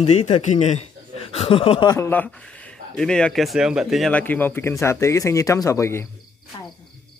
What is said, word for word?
Ini dagingnya. Allah. Ini ya guys ya, Mbak T-nya lagi mau bikin sate. Ini yang nyidam siapa ini?